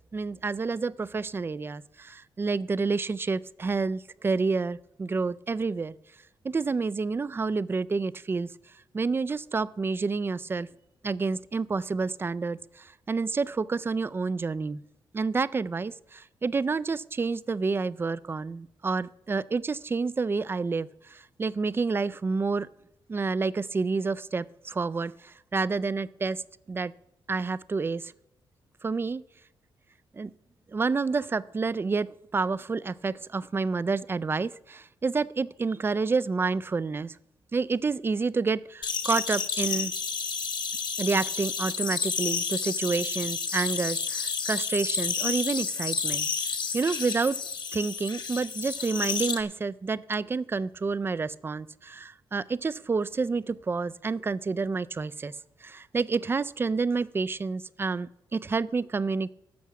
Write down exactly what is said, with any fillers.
means as well as the professional areas like the relationships, health, career, growth, everywhere. It is amazing, you know, how liberating it feels when you just stop measuring yourself against impossible standards and instead focus on your own journey. And that advice, it did not just change the way I work on, or uh, it just changed the way I live, like making life more uh, like a series of step forward rather than a test that I have to ace. For me, and one of the subtler yet powerful effects of my mother's advice is that it encourages mindfulness. Like, it is easy to get caught up in reacting automatically to situations, angers, frustrations, or even excitement. You know, without thinking, but just reminding myself that I can control my response. Uh, it just forces me to pause and consider my choices. Like, it has strengthened my patience. Um, it helped me communicate